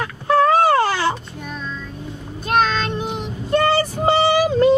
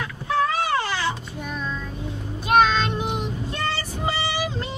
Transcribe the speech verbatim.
Johnny, Johnny. Yes, Mommy.